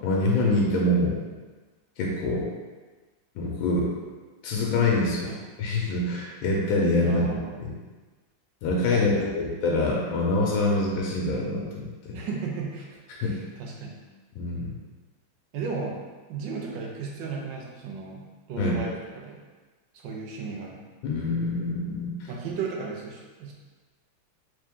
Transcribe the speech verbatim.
まあ、日本にいても結構僕続かないんですよ。やったりやらないっていう。だから海外とか行ったら、まあ、なおさら難しいだろうなと思って。確かに。うん。え、でも、ジムとか行く必要なくないですか？その、ロードバイクとかで、そういう趣味がある。うーん。まあ、筋トレとかですよ。